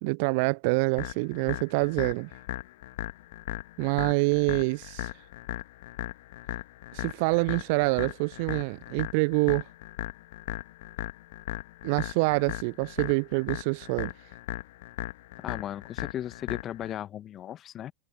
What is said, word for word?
de trabalhar tanto, assim, que nem você tá dizendo. Mas se fala no sério agora, se fosse um emprego na sua área, assim, qual seria o emprego do seu sonho? Ah, mano, com certeza seria trabalhar home office, né?